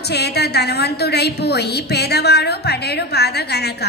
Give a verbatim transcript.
చేత ధనవంతుడైపోయి పేదవాడు పడెడు బాధ గనక